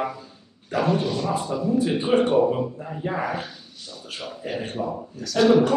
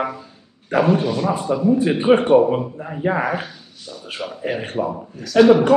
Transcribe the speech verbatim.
Daar moeten we vanaf. Dat moet weer terugkomen na een jaar. Dat is wel erg lang. En dan